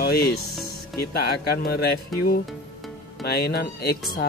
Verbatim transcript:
Guys, kita akan mereview mainan X